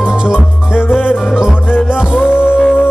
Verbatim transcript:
mucho que ver con el amor.